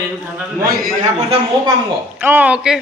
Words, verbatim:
মই এয়া পইচা মই পাম গো। অ ওকে